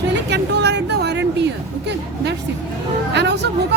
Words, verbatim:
Really can tolerate the wear and tear. Okay, that's it. And also